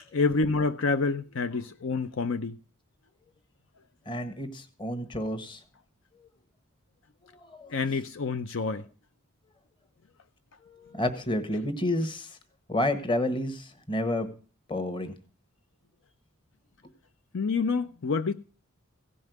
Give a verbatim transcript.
Every mode of travel had its own comedy. and its own chores. And its own joy. Absolutely, which is why travel is never boring. Mm, You know what it